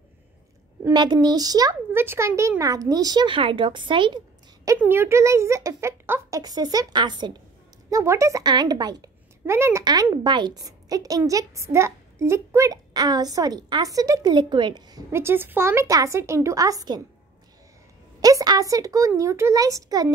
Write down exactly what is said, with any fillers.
Magnesia, which contain magnesium hydroxide, it neutralizes the effect of excessive acid. Now, what is ant bite? When an ant bites, it injects the liquid, uh, sorry, acidic liquid, which is formic acid, into our skin. इस acid को neutralized करने